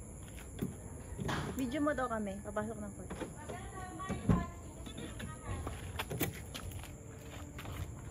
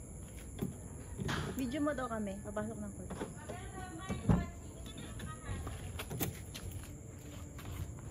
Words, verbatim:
Video mo daw kami. Papasok ng court.